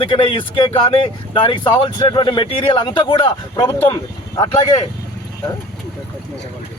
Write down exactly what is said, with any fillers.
అందుకనే ఇసుకే కానీ దానికి కావాల్సినటువంటి మెటీరియల్ అంతా కూడా ప్రభుత్వం అట్లాగే